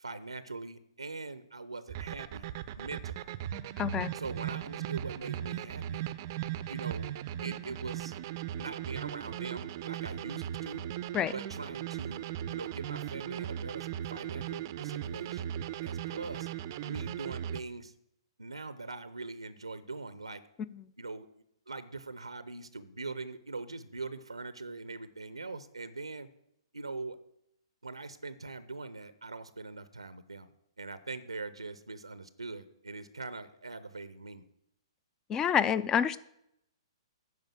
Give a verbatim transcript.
financially, and I wasn't happy mentally. Okay. So when I understood what made me happy, you know, it, it was not being around them like I used to, Right. but trying to, you know, get my family in a better financial situation. As plus me doing things now that I really enjoy doing, like, Mhm. you know, like different hobbies to building, you know, just building furniture and everything else. And then, you know, when I spend time doing that, I don't spend enough time with them. And I think they're just misunderstood. And it's kind of aggravating me. Yeah, and understand.